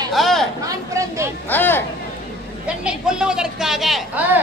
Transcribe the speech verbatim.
நான் பிறந்தேன். என்னை கொல்லுவதற்காக